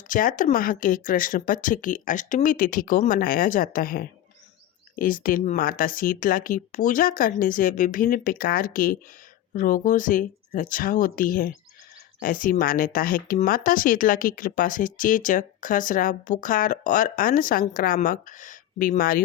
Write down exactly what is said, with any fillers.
चैत्र माह के कृष्ण पक्ष की अष्टमी तिथि को मनाया जाता है। इस दिन माता शीतला की पूजा करने से विभिन्न प्रकार के रोगों से रक्षा होती है। ऐसी मान्यता है कि माता शीतला की कृपा से चेचक, खसरा, बुखार और अन्य संक्रामक बीमारियों